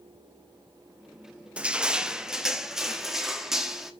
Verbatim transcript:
(no speech)